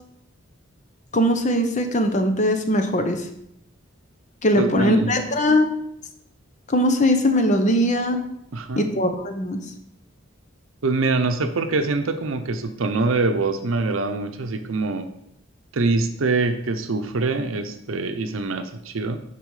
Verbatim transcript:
¿cómo se dice? Cantantes mejores, que le ponen Totalmente. letra, ¿cómo se dice? Melodía y Ajá. todo lo demás. Pues mira, no sé por qué siento como que su tono de voz me agrada mucho, así como triste, que sufre, este, y se me hace chido.